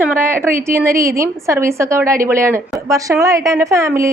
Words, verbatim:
കസ്റ്റമറെ treat ചെയ്യുന്ന രീതിയും സർവീസൊക്കെ അവിടെ അടിപൊളിയാണ്. വർഷങ്ങളായിട്ട് എൻ്റെ ഫാമിലി